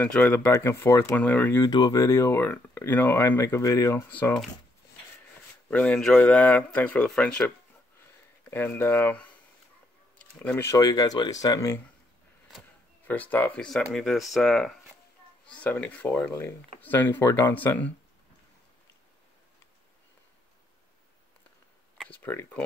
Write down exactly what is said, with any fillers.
enjoy the back and forth whenever you do a video or, you know, I make a video. So really enjoy that. Thanks for the friendship. And uh, let me show you guys what he sent me. First off, he sent me this uh, seventy-four, I believe. seventy-four Don Sutton. Which is pretty cool.